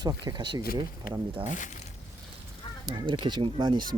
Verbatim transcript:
수확해 가시기를 바랍니다. 이렇게 지금 많이 있습니다.